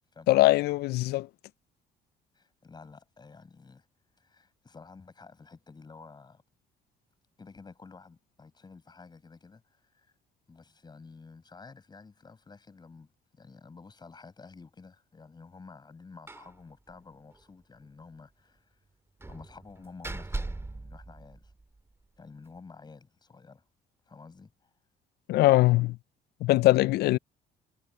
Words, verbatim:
فاهم طلع قصدي؟ عينه بالظبط. لا لا يعني الصراحة عندك حق في الحتة دي، اللي هو كده كده كل واحد هيتشغل في حاجة كده كده. بس يعني مش عارف، يعني في الأول وفي الآخر لما يعني أنا ببص على حياة أهلي وكده، يعني هما قاعدين مع أصحابهم وبتاع ببقى مبسوط، يعني إن هما هما أصحابهم، هما هما أصحابهم من وإحنا عيال، يعني من وهم عيال صغيرة. فاهم قصدي؟ اه. فانت